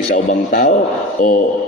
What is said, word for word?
sa ubang tao o